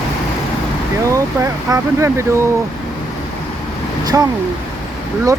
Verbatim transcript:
เดี๋ยวไปพาเพื่อนๆไปดูช่องรถ